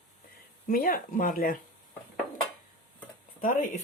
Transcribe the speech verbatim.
У меня марля. Старый